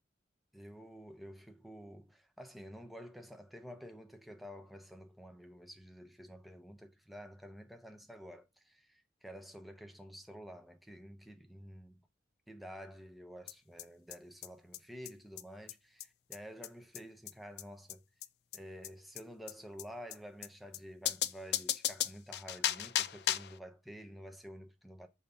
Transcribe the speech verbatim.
Eu, eu fico. Assim, eu não gosto de pensar. Teve uma pergunta que eu estava conversando com um amigo meu esses dias, ele fez uma pergunta que eu falei, ah, não quero nem pensar nisso agora. Que era sobre a questão do celular, né? Que, em que em que idade eu acho, é, daria o celular para meu filho e tudo mais. E aí já me fez assim, cara, nossa, é, se eu não der o celular, ele vai me achar de. Vai, vai ficar com muita raiva de mim, porque todo mundo vai ter, ele não vai ser o único que não vai